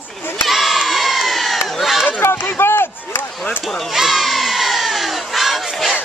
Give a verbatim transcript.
Let's go, defense! Well, that's what I was doing.